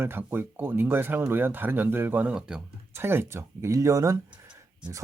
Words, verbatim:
담고 있고 닌거의 사랑을 노래한 다른 연도들과는 어때요? 차이가 있죠. 그러니까 일 년은